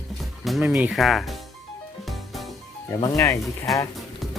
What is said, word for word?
มันไม่มีค่ะอย่ามาง่ายสิคะ